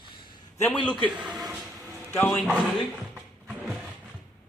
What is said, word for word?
Then we look at going to